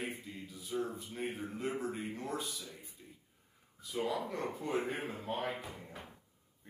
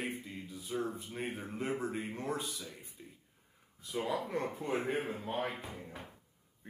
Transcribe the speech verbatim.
Safety deserves neither liberty nor safety. So I'm going to put him in my camp.